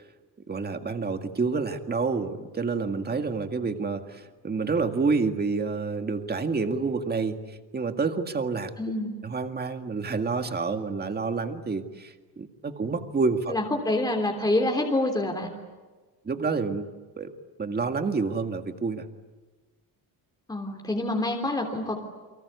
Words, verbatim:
Gọi là, ban đầu thì chưa có lạc đâu, cho nên là mình thấy rằng là cái việc mà mình mình rất là vui vì, ờ, được trải nghiệm cái khu vực này, nhưng mà tới khúc sau lạc Ừm. hoang mang, mình lại lo sợ, mình lại lo lắng thì, ừm, nó cũng mất vui một Thế phần. là khúc đấy là là thấy là hết vui rồi hả bạn? Lúc đó thì mình mình lo lắng nhiều hơn là việc vui bạn. Ờ, thế nhưng mà may quá là cũng có